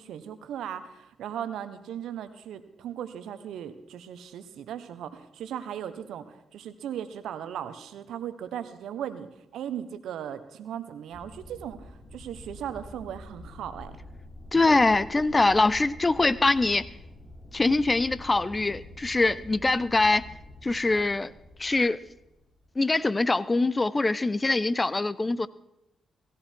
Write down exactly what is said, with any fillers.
选修课啊，然后呢，你真正的去通过学校去就是实习的时候，学校还有这种就是就业指导的老师，他会隔段时间问你，哎，你这个情况怎么样？我觉得这种就是学校的氛围很好，哎。对，真的，老师就会帮你全心全意的考虑，就是你该不该，就是去，你该怎么找工作，或者是你现在已经找到个工作，